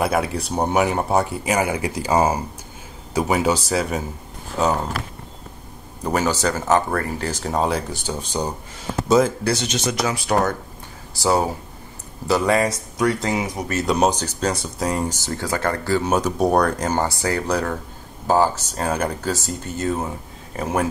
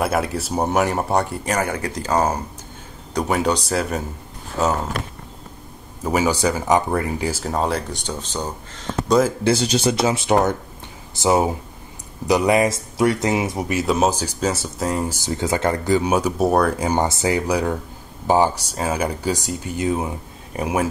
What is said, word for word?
I got to get some more money in my pocket, and I got to get the um the Windows seven um the Windows seven operating disk and all that good stuff. So, but this is just a jump start. So the last three things will be the most expensive things, because I got a good motherboard in my save letter box, and I got a good C P U and, and Windows.